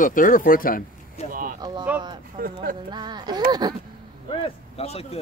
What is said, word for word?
The third or fourth time? A lot. A lot. Probably more than that. That's like the